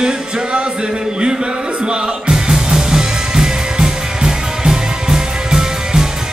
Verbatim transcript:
Charlie, you better smile.